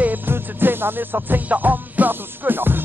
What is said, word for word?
Blød til tænderne, så tænk dig om, før du skynder.